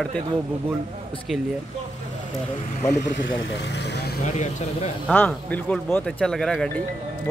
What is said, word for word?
करते तो वो बुलबुल उसके लिए बालीपुर से हाँ बिल्कुल बहुत अच्छा लग रहा है गाड़ी।